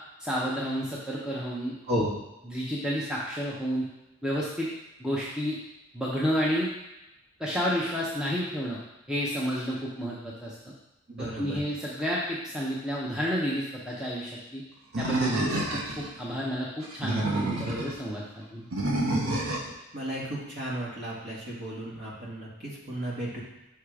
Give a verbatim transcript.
सावध राहून, सतर्क राहून, हो. डिजिटली साक्षर होऊन, व्यवस्थित गोष्टी बघणं आणि कशावर विश्वास नाही ठेवणं, हे समजणं खूप महत्त्वाचं असतं. तर तुम्ही बरोबर. हे सगळ्या टिप्स सांगितल्या, उदाहरणं दिली स्वतःच्या आयुष्यातली, त्याबद्दल तुमचे खूप खूप आभार. मला खूप छान वाटलं तुमच्याबरोबर संवाद साधून. मलाही खूप छान वाटलं आपल्याशी बोलून. आपण नक्कीच पुन्हा भेटू.